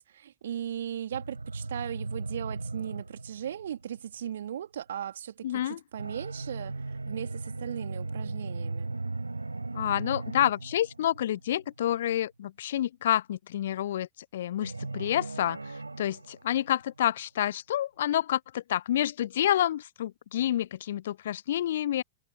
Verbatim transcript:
И я предпочитаю его делать не на протяжении тридцати минут, а все-таки Мгм. чуть поменьше вместе с остальными упражнениями. А, ну да, вообще есть много людей, которые вообще никак не тренируют, э, мышцы пресса. То есть они как-то так считают, что оно как-то так, между делом, с другими какими-то упражнениями.